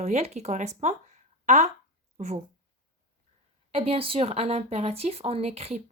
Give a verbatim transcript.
qui correspond à vous. Et bien sûr, à l'impératif, on écrit